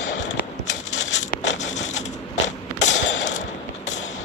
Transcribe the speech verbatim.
(no speech)